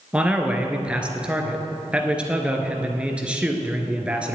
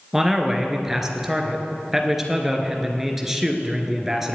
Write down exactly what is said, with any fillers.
On our way we passed the target, at which Uggug had been made to shoot during the ambassador's